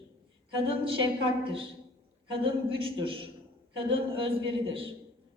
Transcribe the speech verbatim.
Kadın şefkattir. Kadın güçtür. Kadın özveridir.